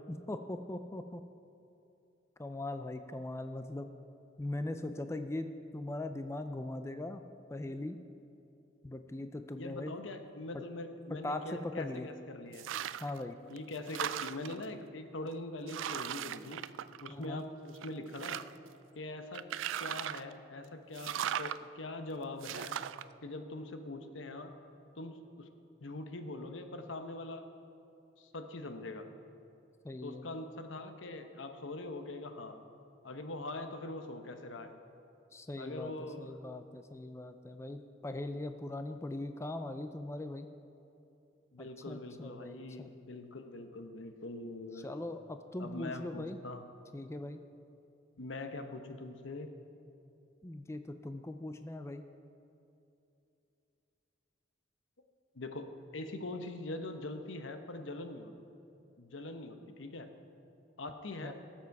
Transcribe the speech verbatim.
कमाल भाई कमाल, मतलब मैंने सोचा था ये तुम्हारा दिमाग घुमा देगा पहेली, बट ये तो ये तुमने भाई बताओ क्या मैं तो मैं पट, मैंने पटाख से क्या पकड़ कैसे ली। गैस कर लिया हाँ भाई। है ये कैसे गैस की मैंने ना एक, एक थोड़े दिन पहले एक स्टोरी देखी थी, उसमें हाँ आप उसमें लिखा था कि ऐसा क्या है, ऐसा क्या तो क्या जवाब है कि जब तुमसे पूछते हैं और तुम उस झूठ ही बोलोगे पर सामने वाला सच ही समझेगा। तो सही है। उसका आंसर था कि आप सो रहे हो, कहेगा हाँ। अगर वो हाँ है तो फिर वो सो कैसे रहा है। सही अगर बात है, सही वो बात है, सही बात है भाई। पहेलियाँ पुरानी पड़ी हुई काम आ गई तुम्हारे भाई। अच्छा बिल्कुल अच्छा बिल्कुल भाई, भाई, अच्छा। बिल्कुल बिल्कुल बिल्कुल। चलो अब तुम अब मैं पूछ लो भाई। पूछता हूँ, ठीक है भाई। मैं क्या पूछूं तुमसे। ये तो तुमको पूछना है भाई। देखो, ऐसी कौन सी चीज है जो जलती है पर जलन नहीं होती, जलन नहीं होती, ठीक है, आती है